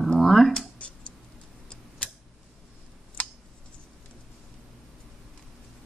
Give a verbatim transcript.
More.